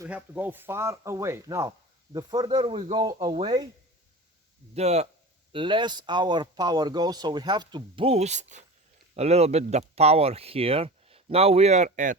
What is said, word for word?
we have to go far away. Now, the further we go away, the less our power goes, so we have to boost a little bit the power here. Now we are at